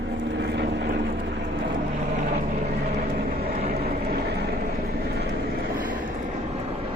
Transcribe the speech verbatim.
(no speech)